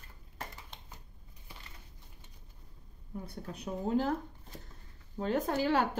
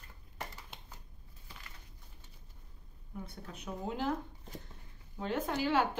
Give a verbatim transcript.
No se cayó una. Volvió a salir la